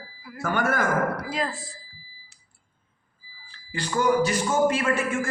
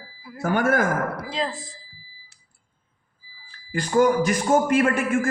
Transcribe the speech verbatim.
समझ रहे हो? यस। इसको जिसको P बटे Q के